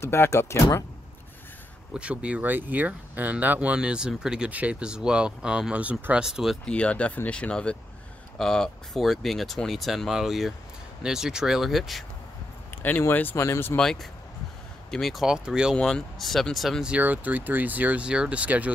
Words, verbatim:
the backup camera, which will be right here, and that one is in pretty good shape as well. Um, I was impressed with the uh, definition of it uh, for it being a twenty ten model year. And there's your trailer hitch. Anyways, my name is Mike. Give me a call, three oh one, seven seven zero, three three zero zero to schedule